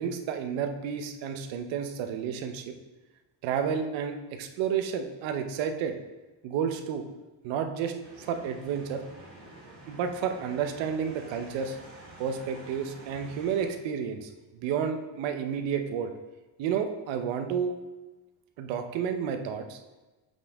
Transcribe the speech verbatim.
brings the inner peace and strengthens the relationship. Travel and exploration are excited goals too, not just for adventure, but for understanding the cultures, perspectives, and human experience beyond my immediate world. You know, I want to document my thoughts,